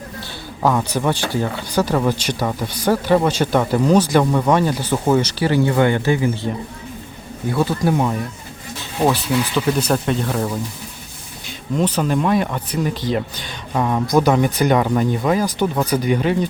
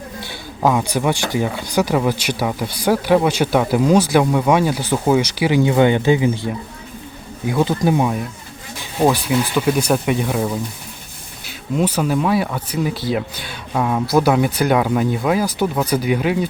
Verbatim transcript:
А, це бачите як? Все треба читати. Все треба читати. Мус для вмивання для сухої шкіри Нівея. Де він є? Його тут немає. Ось він, сто п'ятдесят п'ять гривень. Муса немає, а цінник є. А, вода міцелярна Нівея, сто двадцять дві гривні